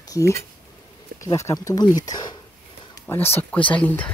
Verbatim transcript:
aqui, que vai ficar muito bonita. Olha só que coisa linda.